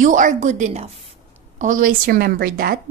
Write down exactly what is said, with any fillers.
You are good enough. Always remember that.